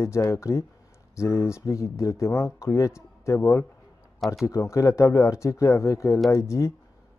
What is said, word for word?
déjà écrit, je l'explique directement. Create table article. On crée la table article avec l'I D